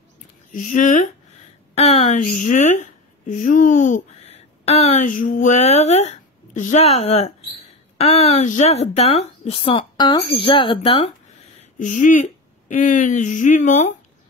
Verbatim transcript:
Je, un jeu, joue, un joueur, jar, un jardin, le son un, jardin, ju, une jument,